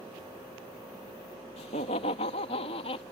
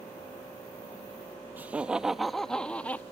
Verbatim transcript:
(no speech)